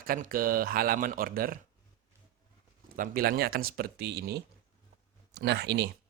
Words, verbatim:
akan ke halaman order. Tampilannya akan seperti ini. Nah, ini